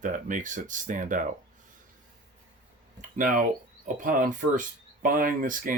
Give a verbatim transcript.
that makes it stand out. Now, upon first buying this game,